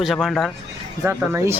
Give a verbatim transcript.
पूजा भांडार जाताना इश